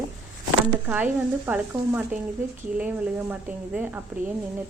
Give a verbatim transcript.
அந்த காய் வந்து பழுக்கவும் மாட்டேங்குது, கீழே விழுக மாட்டேங்குது, அப்படியே நின்று